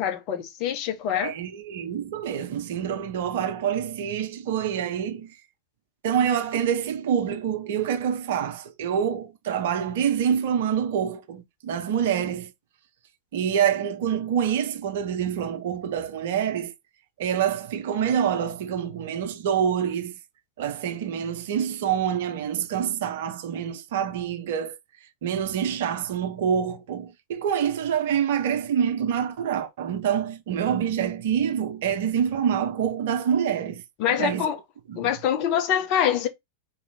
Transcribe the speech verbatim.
Ovário policístico, é? É isso mesmo, síndrome do ovário policístico, e aí, então eu atendo esse público, e o que é que eu faço? Eu trabalho desinflamando o corpo das mulheres, e aí, com, com isso, quando eu desinflamo o corpo das mulheres, elas ficam melhor, elas ficam com menos dores, elas sentem menos insônia, menos cansaço, menos fadigas, menos inchaço no corpo, e com isso já vem um emagrecimento natural. Então, o meu objetivo é desinflamar o corpo das mulheres. Mas, é com... Mas como que você faz